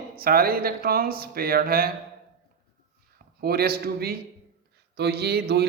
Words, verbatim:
सारे electrons paired है four S to be, तो ये दो